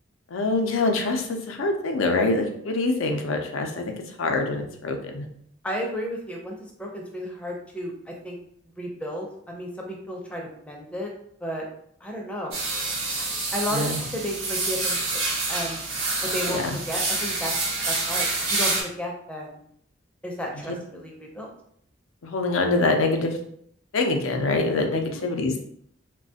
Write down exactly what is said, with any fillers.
Oh, yeah, trust is a hard thing though, right? Like, what do you think about trust? I think it's hard when it's broken. I agree with you. Once it's broken, it's really hard to, I think, rebuild. I mean, some people try to mend it, but I don't know. A lot of people say Yeah. they forgive and for and but they won't Yeah. forget. I think that's that's hard. If you don't forget, then is that I trust think really rebuilt? holding on to that negative thing again, right? That negativity's